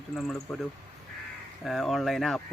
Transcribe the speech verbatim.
നമ്മളിപ്പോൾ ഒരു online app